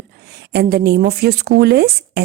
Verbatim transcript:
And the name of your school is